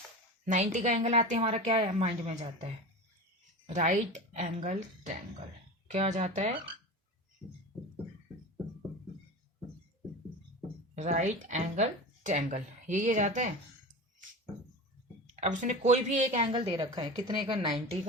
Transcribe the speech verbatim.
Ninety का angle आते हैं हमारा क्या है माइंड में जाता है, राइट एंगल ट्रायंगल। क्या हो जाता है, राइट एंगल ट्रायंगल, ये ये जाता है। अब उसने कोई भी एक एंगल दे रखा है, कितने का, नाइन्टी का।